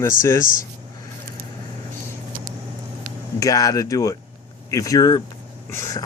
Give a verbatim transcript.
this is, gotta do it. If you're